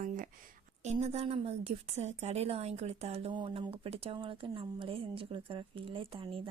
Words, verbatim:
என்னதான் நம்ம கிஃப்ட்ஸை கடையில் வாங்கி கொடுத்தாலும் நமக்கு பிடிச்சவங்களுக்கு நம்மளே செஞ்சு கொடுக்குற ஃபீலே தனி தான்.